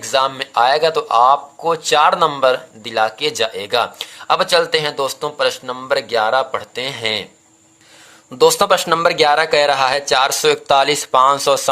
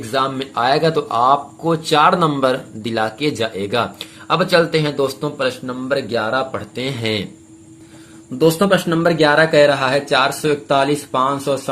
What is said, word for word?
Exam में आएगा तो आपको चार नंबर दिला के जाएगा। अब चलते हैं दोस्तों, प्रश्न नंबर ग्यारह पढ़ते हैं। दोस्तों प्रश्न नंबर ग्यारह कह रहा है चार सौ इकतालीस पांच सौ